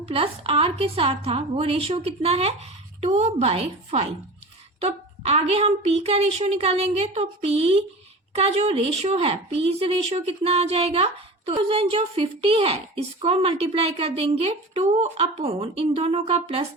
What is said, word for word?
Plus are के साथ था वो रेशियो कितना है, टू बाई फाइव। तो आगे हम पी का रेशियो निकालेंगे, तो पी का जो रेशियो है, पी रेशियो कितना आ जाएगा, तो जो फिफ्टी है इसको मल्टीप्लाई कर देंगे टू अपॉन इन दोनों का प्लस